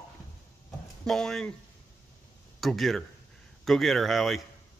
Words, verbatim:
Boing. Go get her. Go get her, Howie.